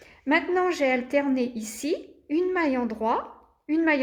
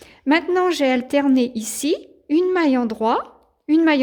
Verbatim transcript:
Maintenant, j'ai alterné ici une maille endroit, une maille